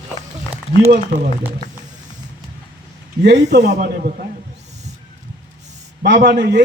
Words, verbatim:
जीवन तो मर गया। यही तो बाबा ने बताया। बाबा ने ये